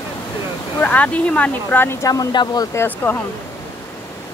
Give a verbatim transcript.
आदि हिमानी, पुरानी चामुंडा बोलते हैं उसको हम।